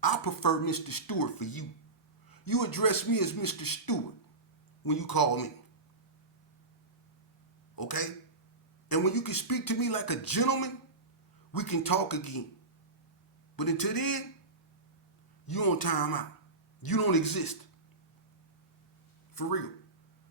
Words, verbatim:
I prefer Mister Stewart for you. You address me as Mister Stewart when you call me. Okay? And when you can speak to me like a gentleman, we can talk again. But until then, you on time out. You don't exist. For real.